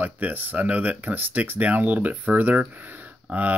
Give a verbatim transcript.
like this. I know that kind of sticks down a little bit further. Uh,